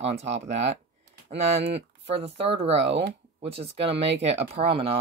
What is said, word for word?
on top of that. And then for the third row, which is going to make it a promenade,